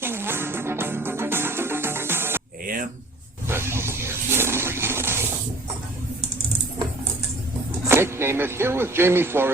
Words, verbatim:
A M Nick Namath here with Jamie Flores.